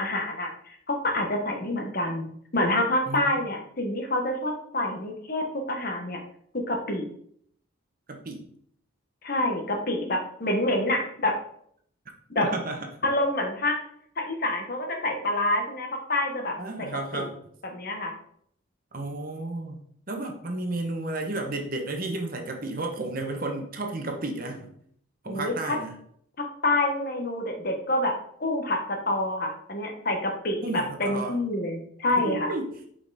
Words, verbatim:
อาหารอะเขาก็อาจจะใส่ไม่เหมือนกันเหมือนทางภาคอืใต้มเนี่ยสิ่งที่เขาจะชอบใส่ในแทบทุกอาหารเนี่ยคือกะปิกะปิ ใช่กะปิแบบเหม็นๆน่ะแบบแบบอารมณ์เหมือนภาคภาคอีสานเขาก็จะใส่ปลาร้าใช่ไหมภาคใต้จะแบบอ่าใส่กะปิครับครับแบบเนี้ยค่ะอ๋อแล้วแบบมันมีเมนูอะไรที่แบบเด็ดๆไหมพี่ที่มันใส่กะปิเพราะว่าผมเนี่ยเป็นคนชอบกินกะปินะของภาคใต้อุ้ยภาคนะภาคใต้เมนูเด็ดๆก็แบบกุ้งผัดสะตอค่ะอันเนี้ยใส่กะปิกุ้งแบบเต็มผัดสะตอที่เลยใช่โอ้ค่ะย